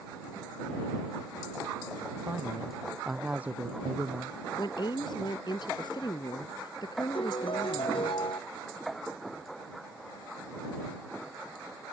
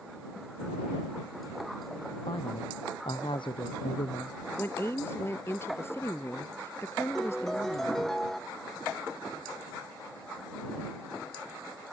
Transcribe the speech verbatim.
Finally, a hazardous remark. When Ames went into the sitting room, the colonel was the man.